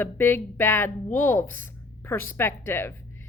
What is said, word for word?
the big bad wolf's perspective.